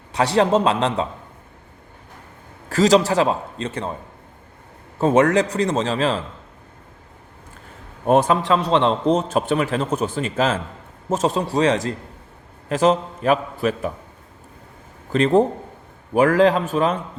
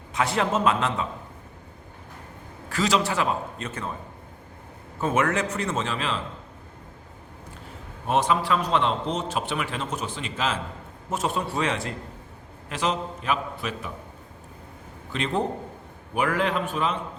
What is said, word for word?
다시 한번 만난다. 그 점 찾아봐. 이렇게 나와요. 그럼 원래 풀이는 뭐냐면 어, 삼 차 함수가 나왔고 접점을 대놓고 줬으니까 뭐 접점 구해야지 해서 약 구했다. 그리고 원래 함수랑